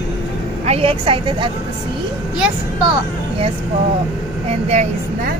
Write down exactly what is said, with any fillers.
Are you excited, Ate, to see? Yes po. Yes po. And there is not